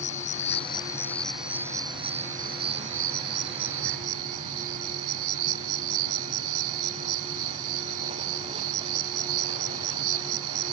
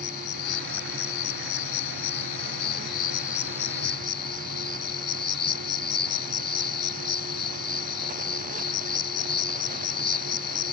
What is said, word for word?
(no speech)